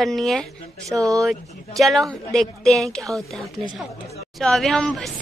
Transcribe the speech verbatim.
करनी है। सो चलो देखते हैं क्या होता है अपने साथ। सो अभी हम बस